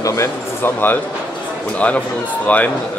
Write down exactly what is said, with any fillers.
Fundament, Zusammenhalt. Und einer von uns dreien